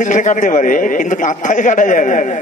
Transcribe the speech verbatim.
সেটা কাটতে পারে, কিন্তু কাঁদতে কাটা যায় না।